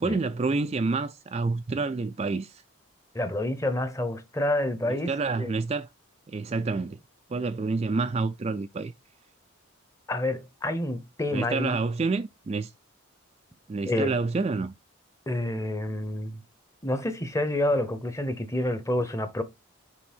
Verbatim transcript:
¿Cuál es la provincia más austral del país? La provincia más austral del ¿No está? país. La- ¿No eh, está? Exactamente. ¿Cuál es la provincia más austral del país? a ver, hay un tema ¿Necesitas las ahí. opciones? ¿Nec- ¿Necesitas las eh, opciones o no? eh, no sé si se ha llegado a la conclusión de que Tierra del Fuego es una provincia.